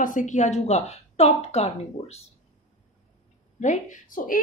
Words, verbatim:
ਪਾਸੇ ਕੀ ਆ ਜਾਊਗਾ, ਟੌਪ ਕਾਰਨੀਵੋਰਸ, ਰਾਈਟ। ਸੋ ਇਹ